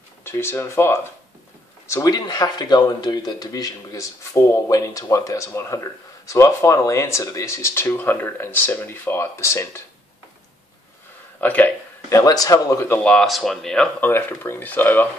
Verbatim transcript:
two seventy-five. So we didn't have to go and do the division because four went into one thousand one hundred. So our final answer to this is two hundred seventy-five percent. Okay, now let's have a look at the last one now. I'm going to have to bring this over.